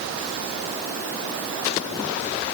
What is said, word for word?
(no speech)